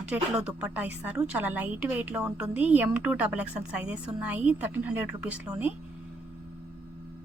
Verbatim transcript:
జార్జెట్లో దుపట్టా ఇస్తారు. చాలా లైట్ వెయిట్లో ఉంటుంది. ఎం టూ డబల్ ఎక్స్ఎల్ సైజెస్ ఉన్నాయి. Thirteen hundred రూపీస్లోనే.